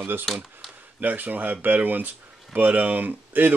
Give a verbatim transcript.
this one. Next one will have better ones. But um, either